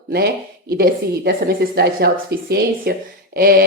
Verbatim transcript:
né, e desse, dessa necessidade de autossuficiência, é,